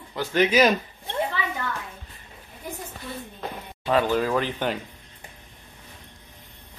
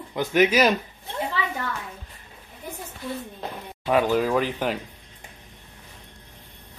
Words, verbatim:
Let's dig in. If I die, if this is poisoning it. Alright, Louie, what do you think?